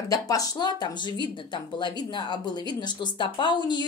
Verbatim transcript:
Когда пошла, там же видно, там было видно, а было видно, что стопа у нее